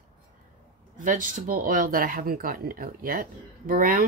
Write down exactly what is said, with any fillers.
vegetable oil that I haven't gotten out yet. Brown